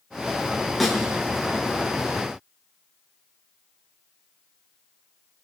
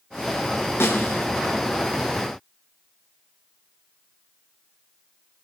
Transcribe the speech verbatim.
(no speech)